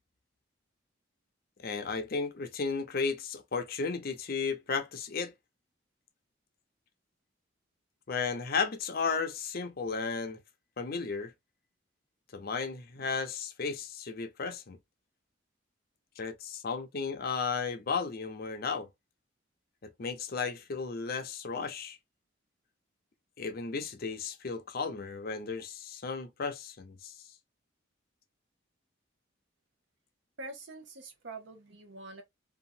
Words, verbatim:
And I think routine creates opportunity to practice it. When habits are simple and familiar, the mind has space to be present. That's something I value more now. It makes life feel less rushed. Even busy days feel calmer when there's some presence. Presence is probably one